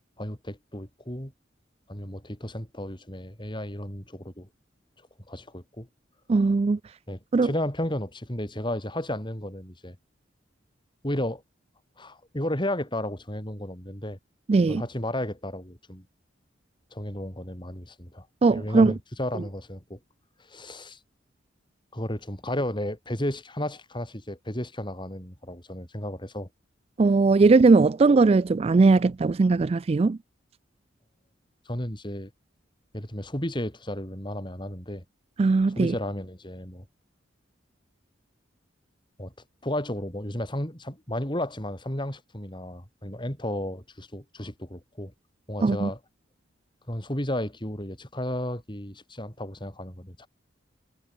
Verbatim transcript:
바이오텍도 있고 아니면 뭐 데이터 센터 요즘에 에이아이 이런 쪽으로도 조금 가지고 있고 어, 네, 그럼, 최대한 편견 없이. 근데 제가 이제 하지 않는 거는 이제 오히려 이거를 해야겠다라고 정해놓은 건 없는데 이걸 네. 하지 말아야겠다라고 좀 정해놓은 거는 많이 있습니다. 어, 그럼, 왜냐하면 투자라는 것은 꼭 그거를 좀 가려내 배제시 하나씩 하나씩 이제 배제시켜 나가는 거라고 저는 생각을 해서 어, 예를 들면 어떤 거를 좀 안 해야겠다고 생각을 하세요? 저는 이제 예를 들면 소비재 투자를 웬만하면 안 하는데 아, 네. 소비재라 하면 이제 뭐, 뭐 포괄적으로 뭐 요즘에 상, 상- 많이 올랐지만 삼양식품이나 아니면 엔터 주소, 주식도 그렇고 뭔가 어, 제가 그런 소비자의 기호를 예측하기 쉽지 않다고 생각하는 거는